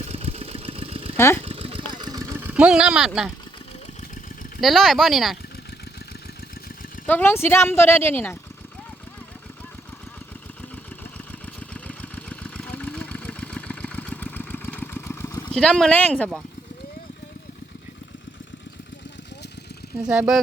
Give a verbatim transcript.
ฮะมึงหน้ามัดน่ะได้ร้อยบ่นี่น่ะตกลงสีดำตัวเดียวนี่น่ะสีดำมือแรงซะบ่ใส่เบิ่ง